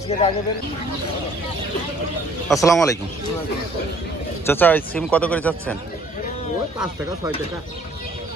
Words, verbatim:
আসসালামু আলাইকুম চাচা, সিম কত করে যাচ্ছেন? পাঁচ টাকা ছয় টাকা।